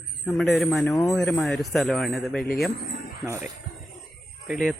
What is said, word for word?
നമ്മുടെ ഒരു മനോഹരമായൊരു സ്ഥലമാണിത്, വെളിയം എന്ന് പറയും. വെളിയത്ത്